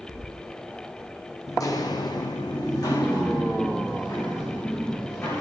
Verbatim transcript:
(no speech)